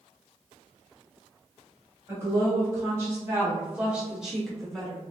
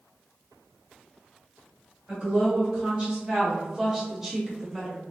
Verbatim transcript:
A glow of conscious valor flushed the cheek of the veteran.